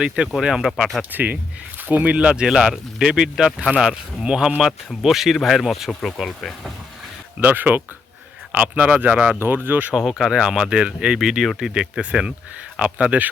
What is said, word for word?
গাড়িতে করে আমরা পাঠাচ্ছি কুমিল্লা জেলার দেবিদ্বার থানার মোহাম্মদ বশির ভাইয়ের মৎস্য প্রকল্পে। দর্শক, আপনারা যারা ধৈর্য সহকারে আমাদের এই ভিডিওটি দেখতেছেন, আপনাদের